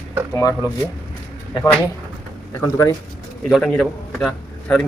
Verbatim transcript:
তোমার হলো গিয়ে এখন আমি এখন দোকানে এই জলটা নিয়ে যাবো, এটা সারাদিন